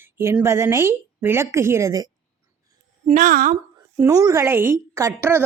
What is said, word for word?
என்பதனை விளக்குகிறது. நாம் நூல்களை கற்றதோ